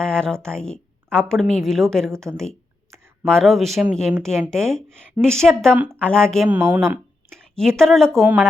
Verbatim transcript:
తయారవుతాయి. అప్పుడు మీ విలువ పెరుగుతుంది. మరో విషయం ఏమిటి అంటే నిశ్శబ్దం, అలాగే మౌనం. ఇతరులకు మన